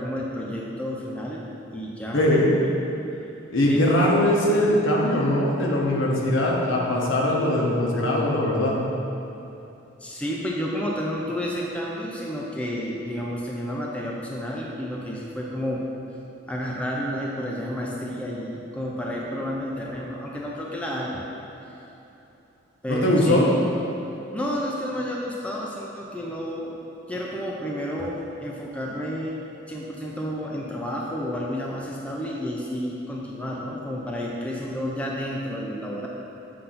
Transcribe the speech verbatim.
como el proyecto final y ya. Sí. Y qué raro es el cambio, ¿no? De la universidad a pasar a lo del posgrado, la verdad. Sí, pues yo como tal no tuve ese cambio, sino que, digamos, tenía una materia opcional y lo que hice fue como agarrar una de por allá de maestría y como para ir probando el terreno, aunque no creo que la haga. Pero ¿no te gustó? Sí. No, no es que no me haya gustado, siento que no quiero como primero enfocarme cien por ciento en trabajo o algo ya más estable y ahí sí continuar, ¿no? Como para ir creciendo ya dentro del laboratorio.